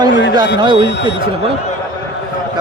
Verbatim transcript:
আমি ভিডিওটা আসি না ওই দিচ্ছিল